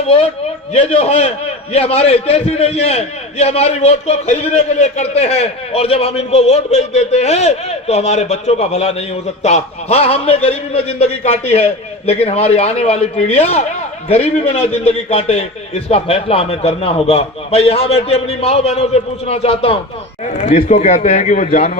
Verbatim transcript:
Vote ये जो है ये हमारे हितैषी नहीं है, ये हमारी वोट को खरीदने के लिए करते हैं और जब हम इनको वोट भेज देते हैं तो हमारे बच्चों का भला नहीं हो सकता। हाँ, हमने गरीबी में जिंदगी काटी है, लेकिन हमारी आने वाली पीढ़ियां गरीबी में ना जिंदगी काटे, इसका फैसला हमें करना होगा। मैं यहाँ बैठी अपनी माओ बहनों से पूछना चाहता हूँ, जिसको कहते हैं कि वो जानवर